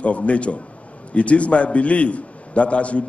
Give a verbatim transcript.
of nature. It is my belief that as you